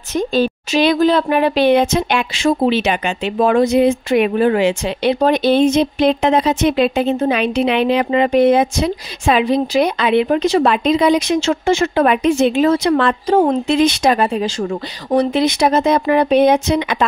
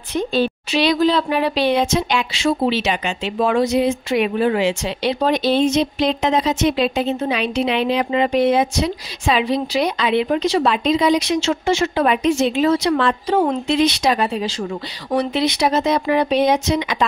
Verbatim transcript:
এই ট্রেগুলো আপনারা পেয়ে যাচ্ছেন একশো কুড়ি টাকাতে, বড় যে ট্রেগুলো রয়েছে। এরপর এই যে প্লেটটা দেখাচ্ছি, এই প্লেটটা কিন্তু নাইনটি নাইনে আপনারা পেয়ে যাচ্ছেন, সার্ভিং ট্রে। আর এরপর কিছু বাটির কালেকশন, ছোট্ট ছোট্ট বাটি, যেগুলো হচ্ছে মাত্র উনত্রিশ টাকা থেকে শুরু, উনত্রিশ টাকাতে আপনারা পেয়ে যাচ্ছেন।